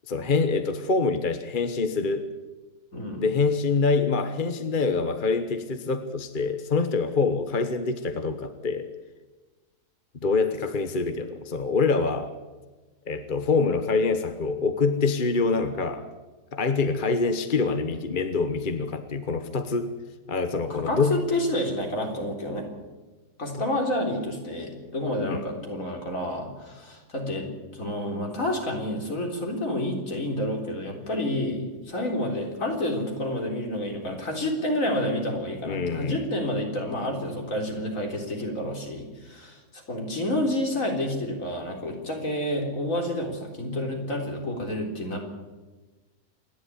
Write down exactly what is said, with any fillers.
その変、えっと、フォームに対して返信する。で、返信内、まあ、返信内容がまあ仮に適切だったとして、その人がフォームを改善できたかどうかって、どうやって確認するべきだと思う。その、俺らは、えっと、フォームの改善策を送って終了なのか、相手が改善しきるまで見面倒を見切るのかっていう、この二つ、あその、この、設定次第じゃないかなと思うけどね。カスタマージャーニーとして、どこまでなのかってところがあるから、だって、その、まあ、確かにそれ、それでもいいっちゃいいんだろうけど、やっぱり最後まで、ある程度のところまで見るのがいいのかな。はちじゅってんぐらいまで見た方がいいかな。うん、はちじゅってんまでいったら、まあ、ある程度そこから自分で解決できるだろうし、そこの字の字さえできてれば、なんかぶっちゃけ大味でもさ、筋トレである程度効果出るってなっ